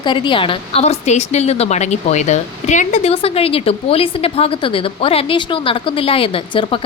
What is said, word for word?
കരുതിയാണ് അവർ സ്റ്റേഷനിൽ നിന്ന് മടങ്ങിപ്പോയത്. രണ്ട് ദിവസം കഴിഞ്ഞിട്ടും പോലീസിന്റെ ഭാഗത്തു നിന്നും ഒരു അന്വേഷണവും നടക്കുന്നില്ല എന്ന് ചെറുപ്പക്കാർ